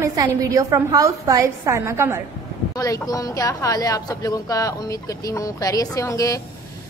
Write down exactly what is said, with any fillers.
मिसानी video from house wife Saima कमर। अस्सलामुअलैकुम, क्या हाल है आप सब लोगों का। उम्मीद करती हूँ खैरियत से होंगे।